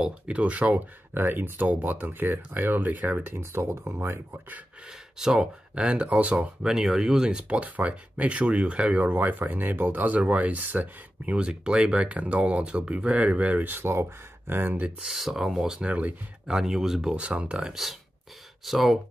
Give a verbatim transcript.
it will show uh, install button here. I already have it installed on my watch. So, and also when you are using Spotify, make sure you have your Wi-Fi enabled, otherwise uh, music playback and downloads will be very very slow and it's almost nearly unusable sometimes. So